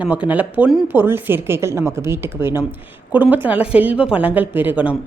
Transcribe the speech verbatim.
நமக்கு நல்ல பொன் பொருள் சேர்க்கைகள் நமக்கு வீட்டுக்கு வேணும். குடும்பத்தில் நல்ல செல்வ வளங்கள் பெருகணும்.